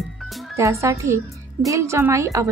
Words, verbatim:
त्यासाठी दिलजमाई आवश्यक